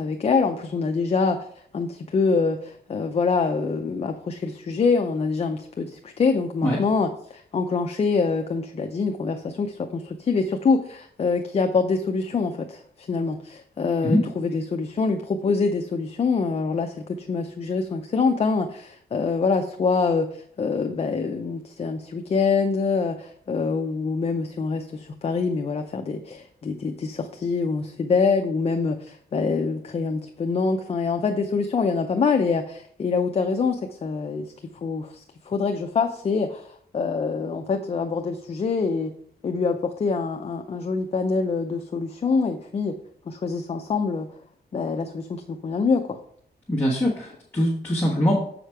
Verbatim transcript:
avec elle. En plus, on a déjà un petit peu euh, euh, voilà, euh, approché le sujet, on a déjà un petit peu discuté. Donc maintenant, ouais. enclencher, euh, comme tu l'as dit, une conversation qui soit constructive et surtout euh, qui apporte des solutions, en fait, finalement. Euh, mmh. Trouver des solutions, lui proposer des solutions. Alors là, celles que tu m'as suggérées sont excellentes, hein. Euh, voilà, soit euh, euh, bah, un petit, un petit week-end, euh, ou même si on reste sur Paris, mais voilà, faire des, des, des, des sorties où on se fait belle, ou même bah, créer un petit peu de manque. Enfin, et en fait, des solutions, il y en a pas mal. Et, et là où tu as raison, c'est que ça, ce, qu'il faut, ce qu'il faudrait que je fasse, c'est euh, en fait, aborder le sujet et, et lui apporter un, un, un joli panel de solutions. Et puis, on choisisse ensemble bah, la solution qui nous convient le mieux, quoi. Bien sûr, tout, tout simplement